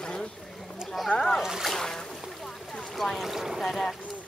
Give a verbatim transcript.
Mm-hmm. Oh. He's flying for FedEx.